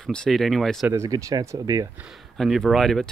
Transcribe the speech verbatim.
from seed anyway, so there's a good chance it'll be a, a new variety. But